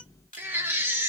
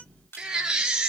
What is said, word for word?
(no speech)